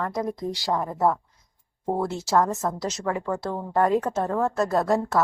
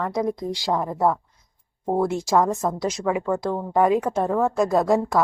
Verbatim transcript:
మాటలకి శారద ఓది చాలా సంతోషపడిపోతూ ఉంటారు. ఇక తరువాత గగన్